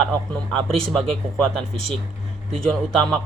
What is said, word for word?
oknum A B R I sebagai kekuatan fisik. Tujuan utama